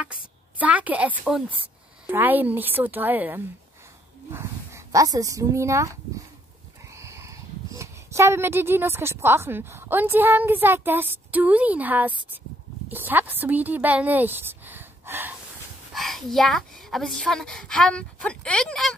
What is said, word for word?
Max, sage es uns. Ryan, nicht so doll. Was ist, Lumina? Ich habe mit den Dinos gesprochen und sie haben gesagt, dass du ihn hast. Ich hab Sweetie Belle nicht. Ja, aber sie von, haben von irgendeinem